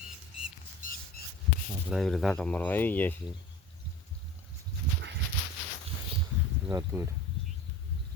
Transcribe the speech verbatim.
આપણે આવી રીતે આટો મારવા આવી ગયા છીએ.